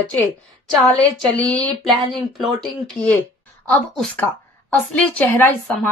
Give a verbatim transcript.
चाले चली, planning plotting किए। अब उसका असली चेहरा इस समाज